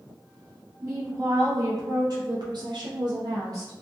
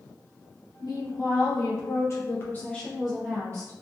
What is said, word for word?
Meanwhile, the approach of the procession was announced.